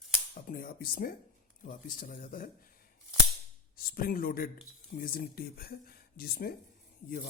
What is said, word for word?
अपने आप इसमें वापस चला जाता है। स्प्रिंग लोडेड मेजरिंग टेप है जिसमें ये